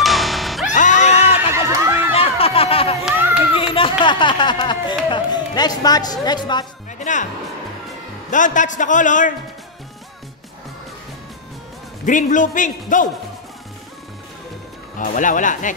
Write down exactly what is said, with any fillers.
Ah! Tagal si Divina! Divina! Next match, next match. Ready na. Don't touch the color. Green, blue, pink, go! Ah, wala, wala. Next.